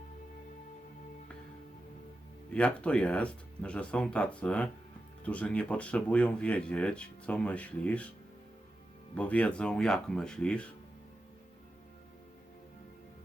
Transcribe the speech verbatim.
Jak to jest, że są tacy, którzy nie potrzebują wiedzieć, co myślisz, bo wiedzą, jak myślisz?